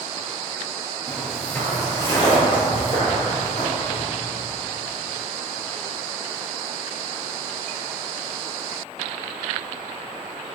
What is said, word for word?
(no speech)